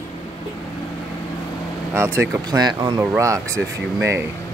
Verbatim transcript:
I'll take a plant on the rocks if you may.